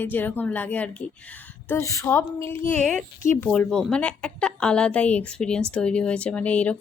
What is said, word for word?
যেরকম লাগে আর কি। তো সব মিলিয়ে কি বলবো, মানে একটা আলাদাই এক্সপিরিয়েন্স তৈরি হয়েছে, মানে এরকম